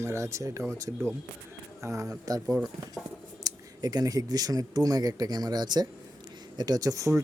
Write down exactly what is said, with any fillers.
আছে, এটা হচ্ছে ডোম। তারপর এখানে হিগভিশনের টু মেগা একটা ক্যামেরা আছে, এটা হচ্ছে ফুল